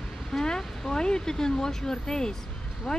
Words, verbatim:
Huh? Why you didn't wash your face? Why